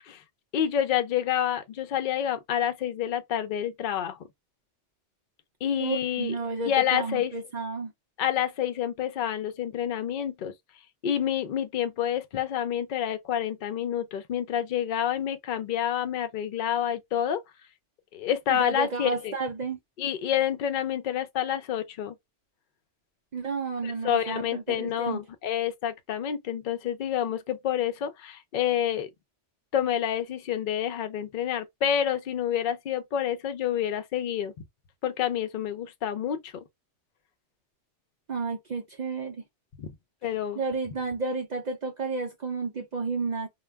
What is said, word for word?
Y yo ya llegaba, yo salía, digamos, a las seis de la tarde del trabajo. Uy, Y, no, eso y a te queda las muy seis, pesado. a las seis empezaban los entrenamientos. Y mi, mi tiempo de desplazamiento era de cuarenta minutos. Mientras llegaba y me cambiaba, me arreglaba y todo, estaba a Ya las llegabas siete tarde. y, y el entrenamiento era hasta las ocho. No, no, Pues no, eso era perder obviamente el no, tiempo. exactamente. Entonces digamos que por eso eh, tomé la decisión de dejar de entrenar, pero si no hubiera sido por eso, yo hubiera seguido, porque a mí eso me gusta mucho, Ay, qué chévere. pero Y ahorita, ya ahorita te tocaría es como un tipo gimnasio,